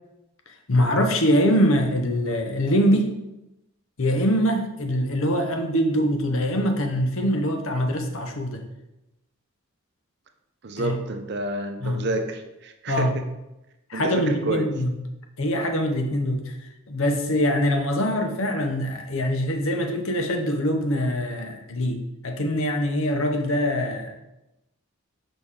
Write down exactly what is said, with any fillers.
معرفش، يا اما ال- الليمبي، يا اما ال- اللي هو قام بيه الدور بطولة، يا اما كان فيلم اللي هو بتاع مدرسة عاشور ده. بالظبط. إيه، انت انت اه مذاكر. اه انت حاجة من فاكر الاتنين كويس. دول. هي حاجة من الاتنين دول. بس يعني لما ظهر فعلا، يعني ش- زي ما تقول كده شد قلوبنا ليه، أكن يعني ايه الراجل ده